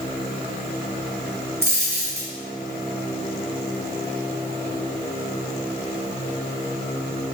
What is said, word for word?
(no speech)